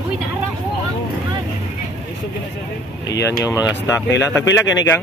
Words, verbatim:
Iyan yung mga stock nila. Tagpila kini gang?